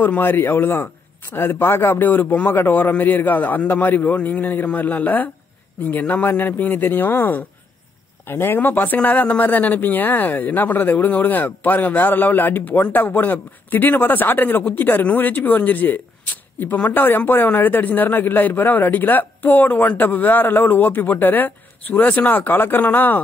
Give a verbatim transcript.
ஒரு மாதிரி அவ்வளவுதான். அது பார்க்க அப்படியே ஒரு பொம்மை கட்ட ஓடுற மாதிரியே இருக்கா, அது அந்த மாதிரி ப்ரோ. நீங்க நினைக்கிற மாதிரிலாம் இல்ல, நீங்க என்ன மாதிரி நினைப்பீங்கன்னு தெரியும். அநேகமா பசங்கனாவே அந்த மாதிரி தான் நினைப்பீங்க. என்ன பண்றது, விடுங்க விடுங்க. பாருங்க வேற லெவலில் அடி ஒன் டாப் போடுங்க. திடீர்னு பார்த்தா ஷார்ட் ரேஞ்சில் குத்திட்டாரு, நூறு ஹெச்பி குறைஞ்சிருச்சு. இப்ப மட்டும் அவர் எம்போர் அவனை எடுத்து அடிச்சிருந்தாருன்னா கில்லா இருப்பாரு. அவர் அடிக்கல, போடு ஒன் டாப் வேற லெவல் ஓபி போட்டாரு. சுரேஷனா கலக்கறனா